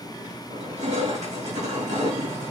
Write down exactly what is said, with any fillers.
(no speech)